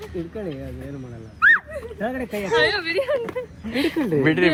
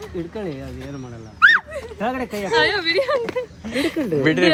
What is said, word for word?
ಹಿಡ್ಕೊಳ್ಳಿ ಏನು ಮಾಡಲ್ಲ ಕೆಳಗಡೆ ಕೈ ಹಿಡ್ಕೊಂಡ್ರಿ ಬಿಡ್ರಿ